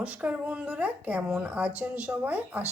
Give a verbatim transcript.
নমস্কার বন্ধুরা, কেমন আছেন সবাই?